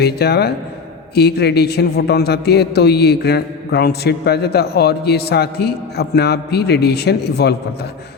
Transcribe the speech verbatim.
भेजा रहा है, एक रेडिएशन फोटॉन्स आती है तो ये ग्राउंड स्टेट पे आ जाता है और ये साथ ही अपने आप भी रेडिएशन इवॉल्व करता है।